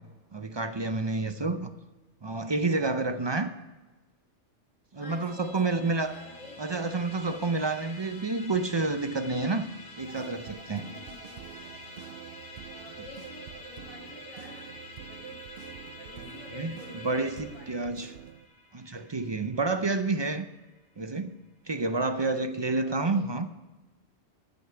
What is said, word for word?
अभी काट लिया मैंने ये सब, एक ही जगह पे रखना है। मतलब सबको मिल मिला अच्छा अच्छा मतलब सबको मिलाने में भी कुछ दिक्कत नहीं है ना, एक साथ रख सकते हैं। बड़ी सी प्याज, अच्छा ठीक है, बड़ा प्याज भी है वैसे, ठीक है बड़ा प्याज एक ले लेता हूँ। हाँ